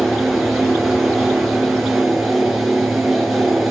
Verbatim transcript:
(no speech)